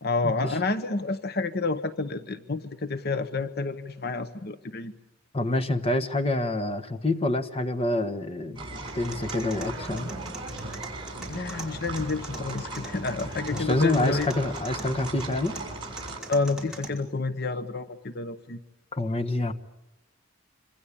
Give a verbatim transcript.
اه انا انا مفيش. عايز افتح حاجه كده، وحتى ال- ال- النوت اللي كاتب فيها الافلام الحلوه دي مش معايا اصلا دلوقتي، بعيد. طب ماشي، انت عايز حاجة خفيفة ولا عايز حاجة بقى تنس كده وأكشن؟ لا مش لازم دبح خالص كده حاجه مش كده زي لازم، عايز الغريب. حاجة عايز حاجة خفيفة يعني. اه لطيفه كده، كوميديا على دراما كده لو في. كوميديا.